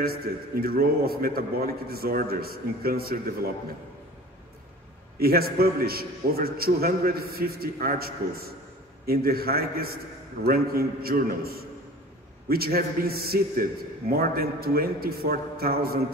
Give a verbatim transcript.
interested in the role of metabolic disorders in cancer development. He has published over two hundred fifty articles in the highest ranking journals, which have been cited more than twenty-four thousand